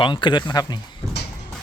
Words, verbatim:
ของขึ้นรถนะครับนี่